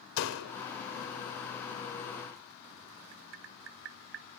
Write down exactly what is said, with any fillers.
(no speech)